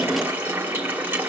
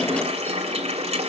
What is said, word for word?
(no speech)